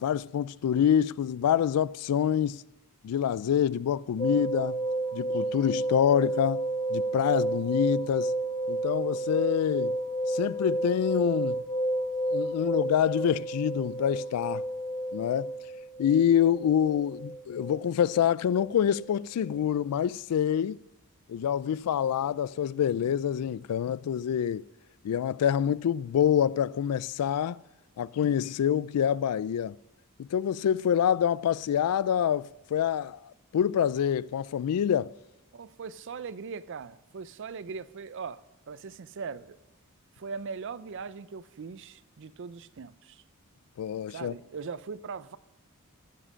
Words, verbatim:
vários pontos turísticos, várias opções de lazer, de boa comida, de cultura histórica, de praias bonitas. Então você sempre tem um, um, um lugar divertido para estar, né? E o, o- eu vou confessar que eu não conheço Porto Seguro, mas sei, eu já ouvi falar das suas belezas e encantos, e, e é uma terra muito boa para começar a conhecer o que é a Bahia. Então você foi lá dar uma passeada, foi a puro prazer com a família? Pô, foi só alegria, cara. Foi só alegria. Foi, ó, pra ser sincero, foi a melhor viagem que eu fiz de todos os tempos, Poxa, sabe? Eu já fui para